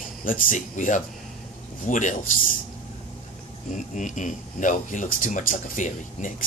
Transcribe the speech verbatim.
Let's see. We have wood elves. Mm-mm-mm. No, he looks too much like a fairy. Next.